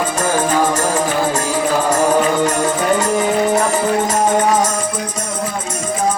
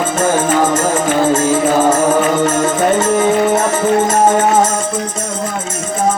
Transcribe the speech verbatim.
अपना आप गवाईता